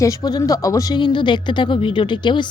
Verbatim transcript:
শেষ পর্যন্ত অবশ্যই কিন্তু দেখতে থাকো ভিডিওটি, কেউ